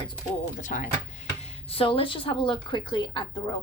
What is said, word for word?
all the time. So let's just have a look quickly at the row